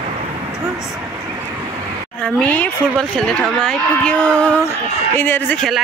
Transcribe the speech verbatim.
हामी फुटबल खेल्ने ठाउँमा आइपुग्यो यिनीहरु चाहिँ खेला